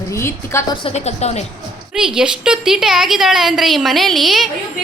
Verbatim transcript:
ರೀ ತಿಕ್ಕ ತೋರ್ಸೋದೆ ಕಲ್ತವನೆ. ಎಷ್ಟು ತೀಟೆ ಆಗಿದ್ದಾಳೆ ಅಂದರೆ ಈ ಮನೆಯಲ್ಲಿ